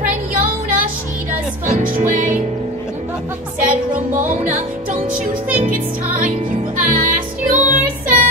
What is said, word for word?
Friend Yona, she does feng shui. Said Ramona, don't you think it's time you asked yourself?